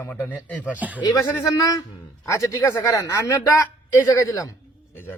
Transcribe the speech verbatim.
আমারটা নিয়ে এই পাশে এই পাশে দিবেন না? আচ্ছা ঠিক আছে, কারণ আমি ওটা এই জায়গায় দিলাম।